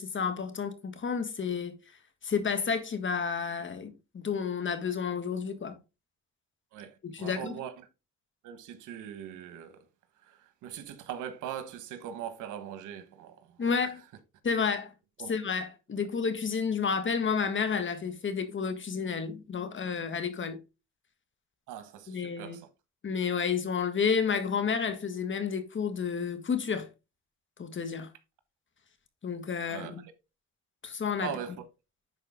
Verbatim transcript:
c'est important de comprendre, c'est c'est pas ça qui va dont on a besoin aujourd'hui, quoi. Ouais. Tu es Moi, au d'accord? moins, même si tu, euh, même si tu travailles pas, tu sais comment faire à manger. comment- Ouais, c'est vrai, c'est Bon. vrai. Des cours de cuisine, je me rappelle, moi, ma mère, elle avait fait des cours de cuisine, elle, dans, euh, à l'école. Ah, ça c'est super Mais, ça. mais ouais, ils ont enlevé. Ma grand-mère, elle faisait même des cours de couture, pour te dire. Donc, euh, Euh, tout ça, on a ah ouais, perdu.